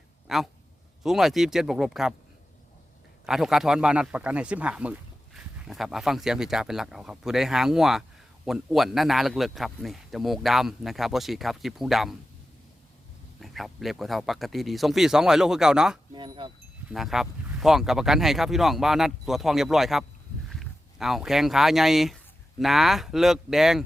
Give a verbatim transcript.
เอาสูงร้อยสี่สิบเจ็ดบวกลบครับขาถกขาถอนบานัดประกันให้สิบห้าหมื่นนะครับเอาฟังเสียงพี่จ่าเป็นหลักเอาครับผู้ใดหางงัวอ้วนๆหน้าๆเลิกๆครับนี่จมูกดำนะครับบอสีครับคลิปหูดำนะครับเล็บกว่าเท่าปกติดีทรงฟรีสองร้อยโลคือเก่าเนาะแม่นครับนะครับท้องกับประกันให้ครับพี่น้องบ้านัดตัวทองเรียบร้อยครับเอาแข้งขาใหญ่หนาเลิกแดง